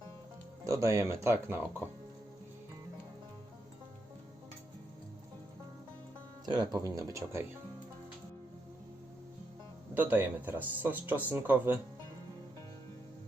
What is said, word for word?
Dodajemy tak na oko. Tyle powinno być ok. Dodajemy teraz sos czosnkowy.